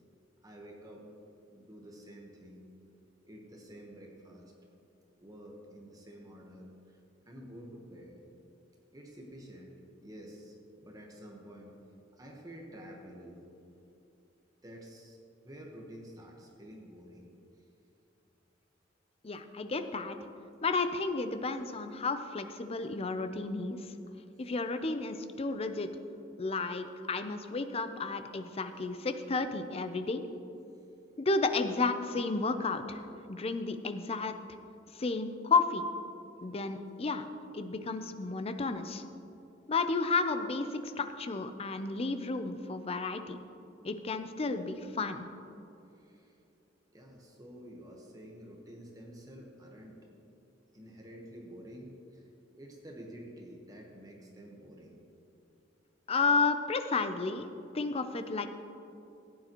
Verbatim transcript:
I wake up, do the same thing, eat the same breakfast, work in the same order, and go to bed. It's efficient, yes, but at some point I feel trapped. That's where routine starts feeling boring. Yeah, I get that. But I think it depends on how flexible your routine is. If your routine is too rigid, like I must wake up at exactly six thirty every day, do the exact same workout, drink the exact same coffee, then yeah, it becomes monotonous. But you have a basic structure and leave room for variety. It can still be fun. Yeah, so you are saying routines themselves aren't inherently boring, it's the rigidity that makes them boring. Uh, precisely. Think of it like